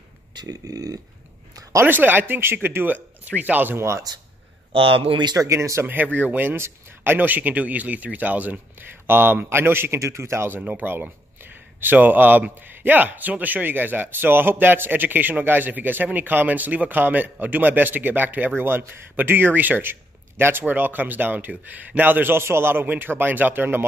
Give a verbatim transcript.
Two. Honestly, I think she could do it three thousand watts. Um, when we start getting some heavier winds, I know she can do easily three thousand. Um, I know she can do two thousand, no problem. So, um, yeah, just want to show you guys that. So, I hope that's educational, guys. If you guys have any comments, leave a comment. I'll do my best to get back to everyone. But do your research. That's where it all comes down to. Now, there's also a lot of wind turbines out there in the market.